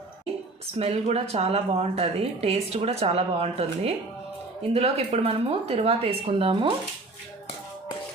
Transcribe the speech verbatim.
Smell కూడా చాలా బాగుంటుంది, టేస్ట్ కూడా చాలా బాగుంటుంది. ఇందులోకి ఇప్పుడు మనము తిరువాత వేసుకుందాము.